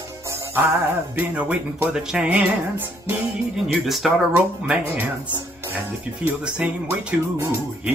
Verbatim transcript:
I've been waiting for the chance, needing you to start a romance. And if you feel the same way too,